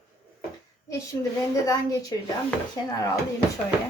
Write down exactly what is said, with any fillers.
Ve şimdi rendeden geçireceğim. Bir kenara alayım şöyle.